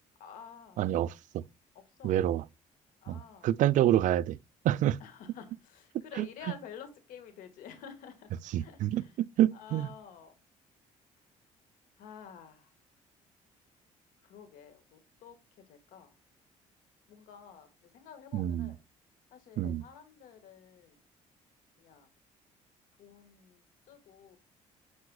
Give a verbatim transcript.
아, 아니, 없어. 없어? 외로워. 어, 아, 극단적으로 가야 돼. 그래, 이래야 밸런스 게임이 되지. 그렇지. 아, 아, 그러게. 어떻게 될까? 뭔가 이제 생각을 음, 해보면은 사실 음, 사람들은 그냥 돈 쓰고